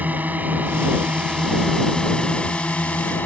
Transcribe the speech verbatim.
(no speech)